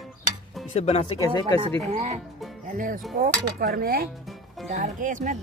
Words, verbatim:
इसे बनाते कैसे कैसे देखो। पहले उसको कुकर में डाल के इसमें